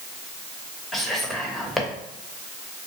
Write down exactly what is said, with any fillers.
Let's go.